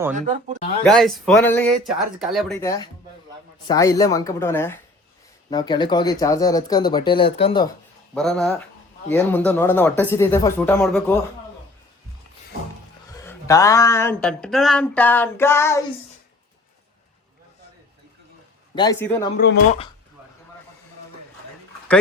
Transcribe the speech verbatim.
Guys ಫೋನಲ್ಲಿ charge ಖಾಲಿ ಆಗ್ಬಿಟ್ಟೈತೆ. ಸಾಯಿ ಇಲ್ಲೇ ಮಂಕಬಿಟ್ಟವನೆ. ನಾವು ಕೆಳಕ್ಕೆ ಹೋಗಿ ಚಾರ್ಜರ್ ಎತ್ಕೊಂಡು ಬಟ್ಟೆ ಎಲ್ಲ ಎತ್ಕೊಂಡು ಬರೋಣ. ಏನು ಮುಂದೆ ನೋಡೋಣ. ಹೊಟ್ಟೆ ಸಿತೈತೆ, ಫಸ್ಟ್ ಊಟ ಮಾಡಬೇಕು. ಟಾನ್ ಟನ್ ಟಾನ್ ಗಾಯ್ಸ್ ಗಾಯ್ಸ್ ಇದು ನಮ್ಮ ರೂಮು.